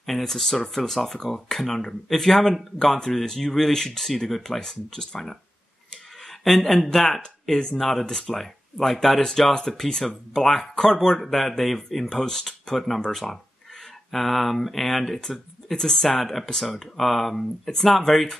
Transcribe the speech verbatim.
And it's a sort of philosophical conundrum. If you haven't gone through this, you really should see The Good Place and just find out. And and that is not a display. Like, that is just a piece of black cardboard that they've in post put numbers on. Um, and it's a it's a sad episode. Um, it's not very